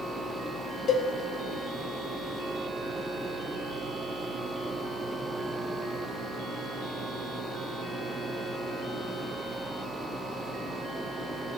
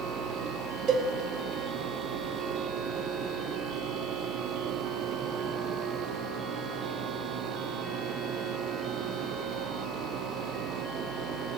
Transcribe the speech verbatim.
(no speech)